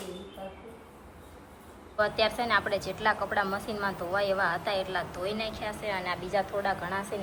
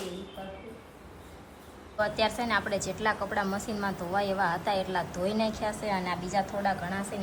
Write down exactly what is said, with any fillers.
અત્યારે છે ને આપણે જેટલા કપડાં મશીનમાં ધોવાય એવા હતા એટલા ધોઈ નાખ્યા છે અને આ બીજા થોડા ઘણા છે